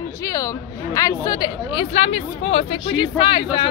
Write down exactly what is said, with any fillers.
in jail, and so the Islamist force they criticize us.